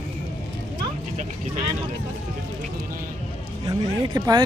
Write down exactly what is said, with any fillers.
¿No? Ya miré que padre.